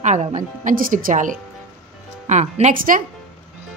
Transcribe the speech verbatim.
ఆగా మంచి మంచి స్టిక్ చేయాలి. నెక్స్ట్